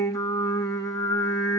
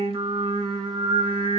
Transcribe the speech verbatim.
(no speech)